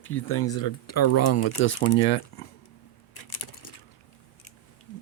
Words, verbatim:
A few things that are, are wrong with this one yet.